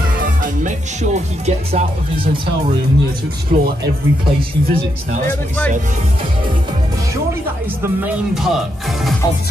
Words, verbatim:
and make sure he gets out of his hotel room, you know, to explore every place he visits. Now, that's what he said. Surely that is the main perk of